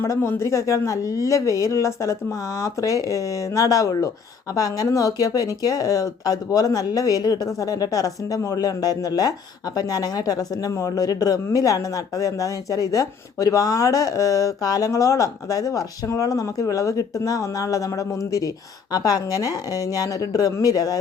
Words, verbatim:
നമ്മുടെ മുന്തിരിക്കൊക്കെ നല്ല വെയിലുള്ള സ്ഥലത്ത് മാത്രമേ നടാവുള്ളൂ. അപ്പോൾ അങ്ങനെ നോക്കിയപ്പോൾ എനിക്ക് അതുപോലെ നല്ല വെയിൽ കിട്ടുന്ന സ്ഥലം എൻ്റെ ടെറസിൻ്റെ മുകളിൽ ഉണ്ടായിരുന്നുള്ളേ. അപ്പം ഞാനങ്ങനെ ടെറസിൻ്റെ മുകളിൽ ഒരു ഡ്രമ്മിലാണ് നട്ടത്. എന്താണെന്ന് വെച്ചാൽ ഇത് ഒരുപാട് കാലങ്ങളോളം, അതായത് വർഷങ്ങളോളം നമുക്ക് വിളവ് കിട്ടുന്ന ഒന്നാണല്ലോ നമ്മുടെ മുന്തിരി. അപ്പം അങ്ങനെ ഞാനൊരു ഡ്രമ്മിൽ, അതായത്